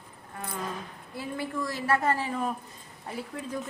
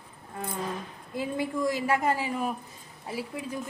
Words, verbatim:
మీకు ఇందాక నేను లిక్విడ్ చూపి